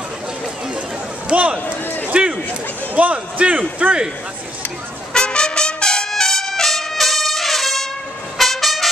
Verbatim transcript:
One, two, one, two, three.